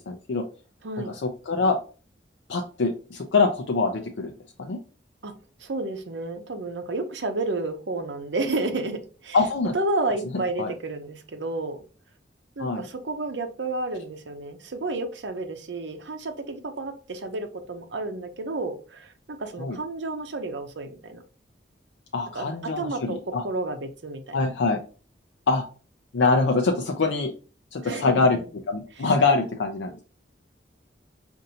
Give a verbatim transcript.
たんですけど、はい、なんかそこからパッてそこから言葉は出てくるんですかね。あ、そうですね。多分なんかよく喋る方なんであ、そうなん言葉はいっぱい出てくるんですけど、なんはい。かそこがギャップがあるんですよね。すごいよく喋るし、反射的にパパパって喋ることもあるんだけど、なんかそのはい。感情の処理が遅いみたいな。あ、なんかあ感情の頭と処理。あ、心が別みたいな。はいはい。あ、なるほど。ちょっとそこに、ちょっと差があるっていうか、間があるって感じなんです。